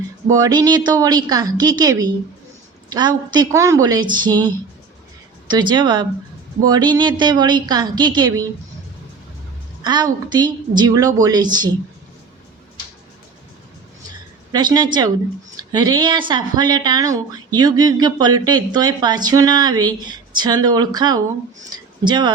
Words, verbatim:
બોડીને તો વળી કાંકી કેવી? આ ઉક્તિ કોણ બોલે છે? તો જવાબ, બોડીને તે વળી કાંકી કેવી, આ ઉક્તિ જીવલો બોલે છે. પ્રશ્ન ચૌદ. રે આ સાફલ્ય ટાણું યુગ યુગ પલટે તોય પાછું ના આવે, છંદ ઓળખાવો. જવાબ,